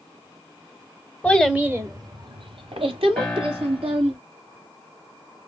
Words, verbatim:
Hola, miren, estamos presentando